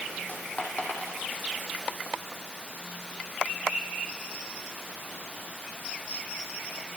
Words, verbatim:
(no speech)